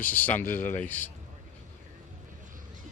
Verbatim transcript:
Just a standard release.